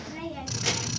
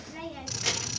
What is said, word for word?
Try again.